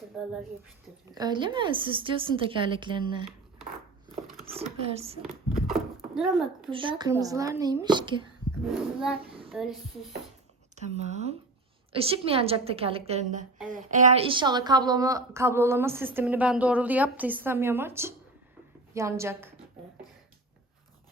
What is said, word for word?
yapıştırmalar yapıştırıyorum. Öyle mi? Süslüyorsun tekerleklerini. Süpersin. Dur ama kıpırdatma. Şu kırmızılar neymiş ki? Kırmızılar böyle süs. Tamam. Işık mı yanacak tekerleklerinde? Evet. Eğer inşallah kablolama, kablolama sistemini ben doğrulu yaptıysam yamaç yanacak. Evet.